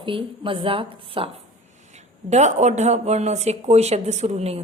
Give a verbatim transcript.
मजाक साफ। ढ और ढ वर्णों से कोई शब्द शुरू नहीं होता।